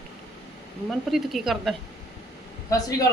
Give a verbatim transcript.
ਮਨਪ੍ਰੀਤ ਕੀ ਕਰਦਾ? ਸਤਿ ਸ੍ਰੀ ਅਕਾਲ